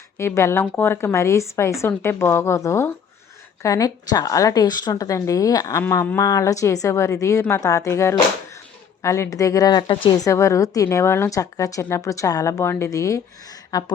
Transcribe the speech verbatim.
ఈ బెల్లం కూరకి మరీ స్పైస్ ఉంటే బాగోదు, కానీ చాలా టేస్ట్ ఉంటుందండి. మా అమ్మ వాళ్ళు చేసేవారు ఇది, మా తాతయ్య గారు వాళ్ళ ఇంటి దగ్గర గట్టా చేసేవారు, తినేవాళ్ళం చక్కగా చిన్నప్పుడు. చాలా బాగుండేది. అప్పుడు